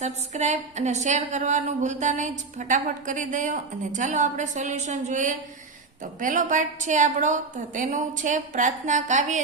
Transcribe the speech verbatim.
Subscribe અને share કરવાનું ભૂલતા નહીં, ફટાફટ કરી દો. અને ચાલો આપણે સોલ્યુશન જોઈએ. તો પહેલો પાર્ટ છે આપણો, તો તેનું છે પ્રાર્થના કાવ્ય